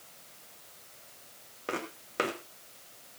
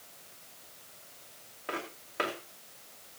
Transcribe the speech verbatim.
(no speech)